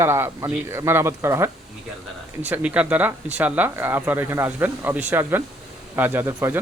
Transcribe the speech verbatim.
তারা মানে মেরামত করা হয় মিকার দ্বারা ইনশাআল্লাহ। আপনারা এখানে আসবেন, অবশ্যই আসবেন যাদের প্রয়োজন।